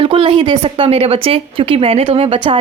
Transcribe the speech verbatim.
बिल्कुल नहीं दे सकता मेरे बच्चे, क्योंकि मैंने तुम्हें बचा